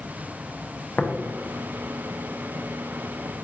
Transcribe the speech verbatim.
(no speech)